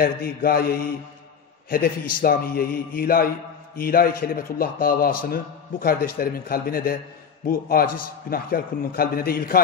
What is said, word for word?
Verdiği gayeyi, hedefi İslamiyeyi, ilahi, ilahi kelimetullah davasını bu kardeşlerimin kalbine de, bu aciz günahkar kulunun kalbine de ilka